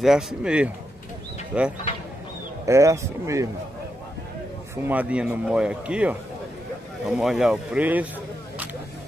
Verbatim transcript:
É assim mesmo, certo? É assim mesmo. Fumadinha no mói aqui, ó. Vamos olhar o preço.